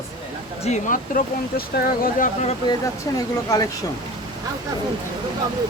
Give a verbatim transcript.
জি মাত্র পঞ্চাশ টাকা গজে আপনারা পেয়ে যাচ্ছেন এগুলো কালেকশন।